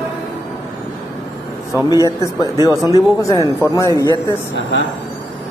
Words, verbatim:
Son billetes de, digo, son dibujos en forma de billetes. Ajá.